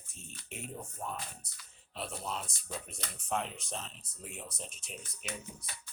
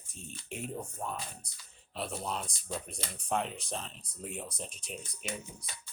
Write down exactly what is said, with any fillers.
The Eight of Wands. Uh, the Wands representing fire signs, Leo, Sagittarius, Aries.